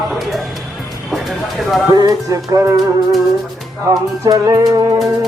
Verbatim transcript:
बेच कर हम चले